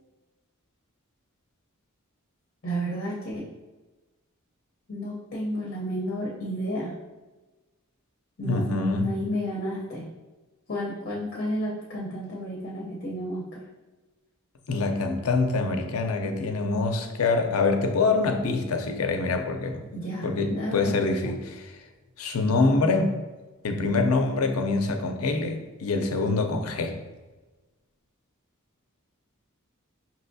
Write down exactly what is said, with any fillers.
La verdad que no tengo la menor idea. No, Ujú. ahí me ganaste. ¿Cuál, cuál, cuál es la cantante americana que tiene un Oscar? La cantante americana que tiene un Oscar. A ver, te puedo dar una pista si querés, mira, porque, Ya, porque puede dame una ser pista. difícil. Su nombre, el primer nombre comienza con L y el segundo con G.